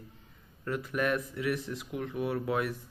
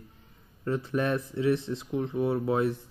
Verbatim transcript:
Ruthless Risk School for Boys.